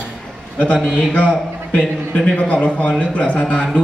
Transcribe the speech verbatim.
แล้วตอนนี้ก็เป็นเป็นเพลงประกอบละครเรื่องกุหลาบซาตานด้วย